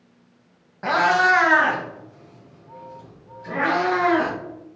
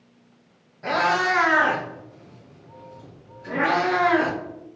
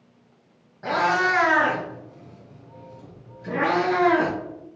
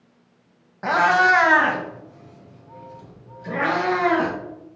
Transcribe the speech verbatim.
(no speech)